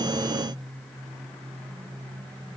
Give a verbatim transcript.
(no speech)